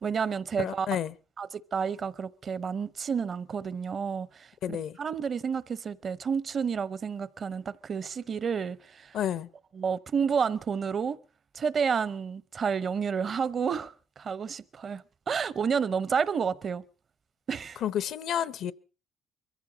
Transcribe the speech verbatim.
왜냐하면 그럼, 제가 네. 아직 나이가 그렇게 많지는 않거든요. 그래서 네네. 사람들이 생각했을 때 청춘이라고 생각하는 딱 그 시기를 네. 뭐 풍부한 돈으로 최대한 잘 영유를 하고 가고 싶어요. 오 년은 너무 짧은 것 같아요. 그럼 그 십 년 뒤에